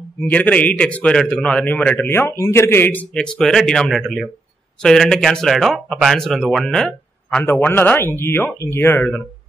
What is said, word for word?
இங்க இருக்கிற eight X square எடுத்துக்கணும் அது நியூமரேட்டர்லயும், இங்க இருக்க எயிட் எக்ஸ் ஸ்கொயர் டினாமினேட்டர்லயும். ஸோ இது ரெண்டும் கேன்சல் ஆயிடும். அப்போ ஆன்சர் வந்து ஒன்னு. அந்த ஒன்னை தான் இங்கேயும் இங்கேயும் எழுதணும்.